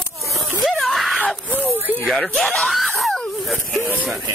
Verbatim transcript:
Get off! You got her? Get off! That's not him.